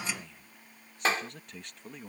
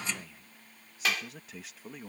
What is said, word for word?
such as a tastefully